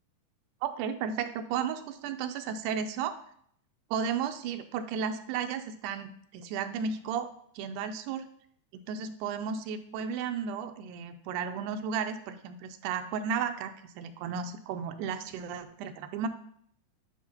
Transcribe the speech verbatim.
Ok, perfecto. Podemos justo entonces hacer eso. Podemos ir, porque las playas están de Ciudad de México yendo al sur, entonces podemos ir puebleando eh, por algunos lugares. Por ejemplo, está Cuernavaca, que se le conoce como la ciudad de la